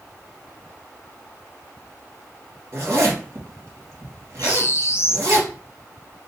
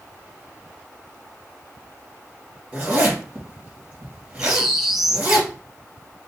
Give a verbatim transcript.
(no speech)